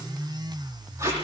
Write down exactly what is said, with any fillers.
(no speech)